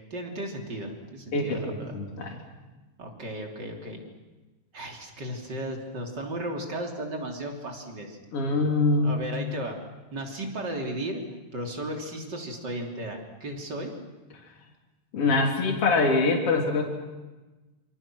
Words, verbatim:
tiene, tiene sentido. Tiene sentido, la verdad. Ok, ok, ok. Ay, es que las ideas no están muy rebuscadas, están demasiado fáciles. Mm. A ver, ahí te va. Nací para dividir, pero solo existo si estoy entera. ¿Qué soy? Nací para dividir, pero solo